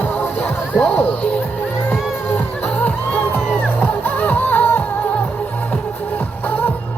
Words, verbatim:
(no speech)